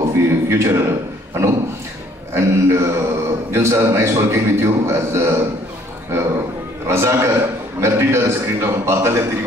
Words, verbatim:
future, Anu. And uh, Jun sir, nice working with you as uh, uh, Razaka, Mertita, the screen of Patale.